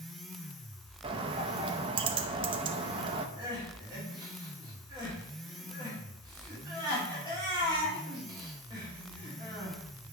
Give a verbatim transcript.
(no speech)